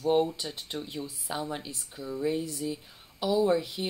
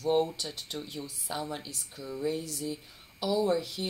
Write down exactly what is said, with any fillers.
voted to you. Someone is crazy over here.